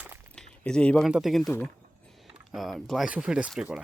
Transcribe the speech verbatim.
এই যে এই বাগানটাতে কিন্তু গ্লাইসোফেট স্প্রে করা,